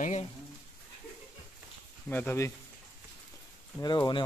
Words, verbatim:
मैं तो अभी मेरा होने